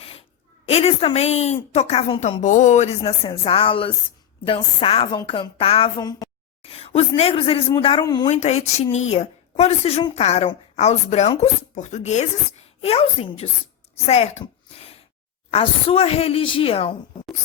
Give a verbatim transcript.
Eles também tocavam tambores nas senzalas, dançavam, cantavam. Os negros, eles mudaram muito a etnia quando se juntaram aos brancos, portugueses, e aos índios, certo? A sua religião